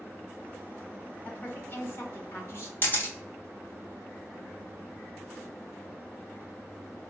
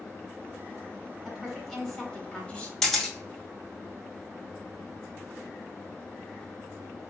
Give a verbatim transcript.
A perfect antiseptic after